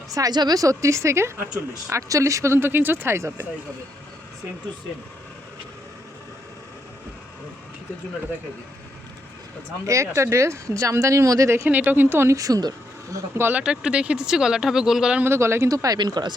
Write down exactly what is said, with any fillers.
size হবে ছত্রিশ থেকে আটচল্লিশ আটচল্লিশ পর্যন্ত কিন্তু সাইজ হবে সাইজ হবে সেম টু সেম শীতের জন্য এটা দেখাই দিই একটা ড্রেস জামদানির মধ্যে দেখেন এটাও কিন্তু অনেক সুন্দর গলাটা একটু দেখিয়ে দিচ্ছি গলাটা হবে গোল গলার মধ্যে গলায় কিন্তু পাইপিং করা আছে